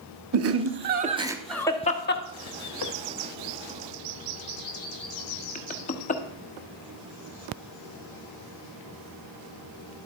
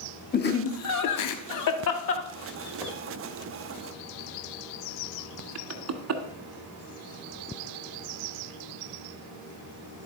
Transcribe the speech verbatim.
(no speech)